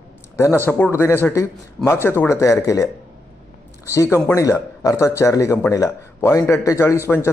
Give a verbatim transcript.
त्यांना सपोर्ट देण्यासाठी मागच्या तुकड्या तयार केल्या. सी कंपनीला अर्थात चार्ली कंपनीला पॉईंट अठ्ठेचाळीस पंच्याहत्तर